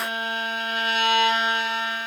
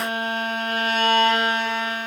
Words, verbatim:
(no speech)